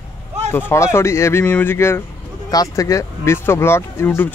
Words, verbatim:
তো সরাসরি এবি মিউজিকের কাছ থেকে বিশ্ব ব্লগ ইউটিউব